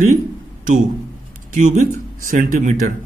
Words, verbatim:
Three to cubic centimetre.